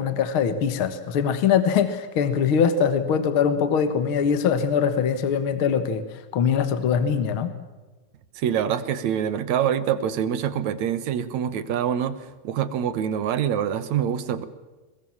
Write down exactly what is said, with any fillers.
una caja de pizzas. O sea, imagínate que inclusive hasta se puede tocar un poco de comida y eso haciendo referencia obviamente a lo que comían las tortugas ninja, ¿no? Sí, la verdad es que sí, en el mercado ahorita pues hay mucha competencia y es como que cada uno busca como que innovar y la verdad eso me gusta.